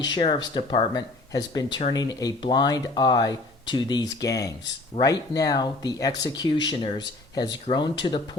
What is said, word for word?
Sheriff's Department has been turning a blind eye to these gangs. Right now, the executioners has grown to the point